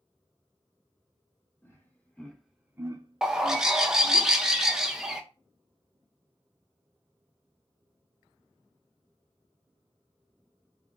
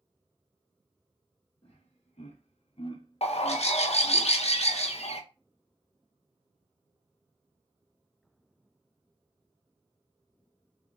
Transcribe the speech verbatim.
(no speech)